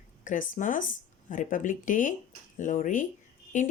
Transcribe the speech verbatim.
Christmas, Republic Day, Lori,